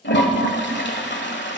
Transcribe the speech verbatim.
(no speech)